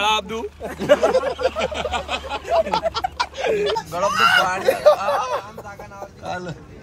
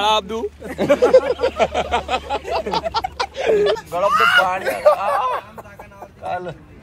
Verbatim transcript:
Abdou.